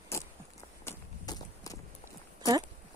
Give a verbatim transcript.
Huh?